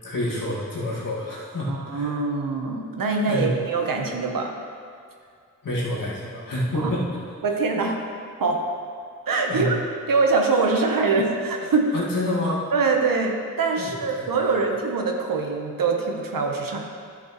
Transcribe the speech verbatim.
可以说这么说吧。哦，那应该也挺有感情的吧？没什么感情吧。我天哪，好，因为因为我想说我是上海人。啊，真的吗？对对，但是所有人听我的口音都听不出来我是上海人。